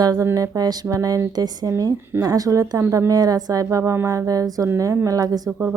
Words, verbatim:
তার জন্য পায়েস বানাই নিতেছি আমি। আসলে তো আমরা মেয়েরা চাই বাবা মার জন্য মেলা কিছু করবো।